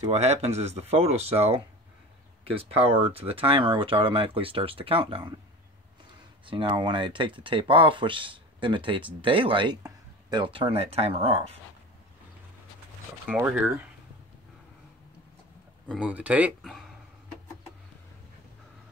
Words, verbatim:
See, what happens is the photocell gives power to the timer, which automatically starts the countdown. See, now when I take the tape off, which imitates daylight, it'll turn that timer off. So I'll come over here, remove the tape.